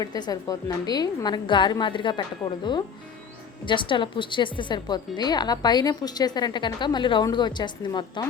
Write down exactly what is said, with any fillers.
పెడితే సరిపోతుందండి. మనకి గారి మాదిరిగా పెట్టకూడదు, జస్ట్ అలా పుష్ చేస్తే సరిపోతుంది. అలా పైన పుష్ చేస్తారంటే కనుక మళ్ళీ రౌండ్గా వచ్చేస్తుంది మొత్తం.